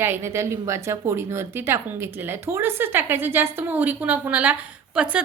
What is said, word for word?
आईने त्या लिंबाच्या फोडींवरती टाकून घेतलेला आहे. थोडंसं टाकायचं, जास्त मोहरी कुणा कुणाला पचत